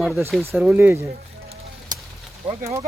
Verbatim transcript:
मार्गदर्शन सर्व नियोजन.